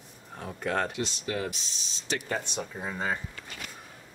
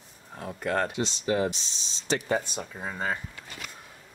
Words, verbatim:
Oh God, just uh, stick that sucker in there.